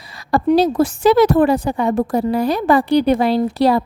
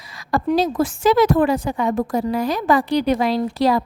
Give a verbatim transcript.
अपने गुस्से पे थोड़ा सा काबू करना है, बाकी डिवाइन की आप